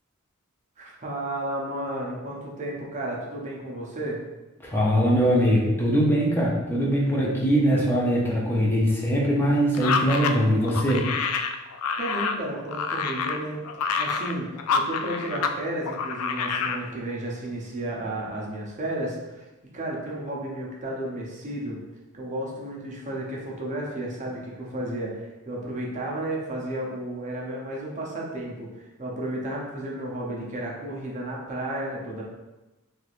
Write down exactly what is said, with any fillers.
Fala, mano. Quanto tempo, cara? Tudo bem com você? Fala, meu amigo. Tudo bem, cara? Tudo bem por aqui, né? Só ali aquela correria de sempre, mas a gente vai levando. E você? Também, cara, aquela correria, né? Assim, eu tô pra tirar férias, inclusive na semana que vem já se inicia a- as minhas férias. E, cara, tem um hobby meu que tá adormecido, que eu gosto muito de fazer, que é fotografia, sabe? O que que eu fazia? Eu aproveitava, né? Fazia o... Era meu- mais um passatempo. Eu aproveitava pra fazer o meu hobby ali, que era a corrida na praia, né? Toda